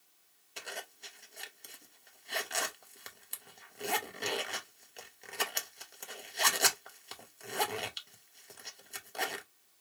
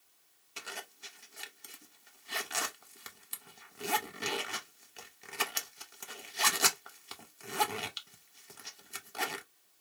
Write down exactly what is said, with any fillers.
(no speech)